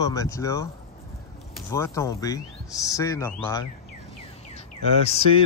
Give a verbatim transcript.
matelas va tomber, c'est normal. Euh, c'est